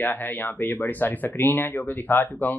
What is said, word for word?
क्या है। यहाँ पे ये बड़ी सारी स्क्रीन है जो कि दिखा चुका हूँ।